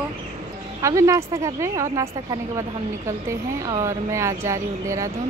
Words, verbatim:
अभी नाश्ता कर रहे हैं और नाश्ता खाने के बाद हम निकलते हैं और मैं आज जा रही हूँ देहरादून।